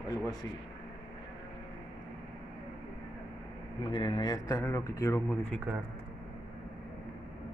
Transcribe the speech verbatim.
algo así. Miren, ahí está lo que quiero modificar.